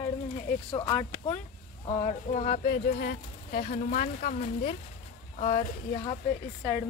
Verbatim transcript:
Side में है एक सौ आठ कुंड और वहाँ पे जो है है हनुमान का मंदिर। और यहाँ पे इस साइड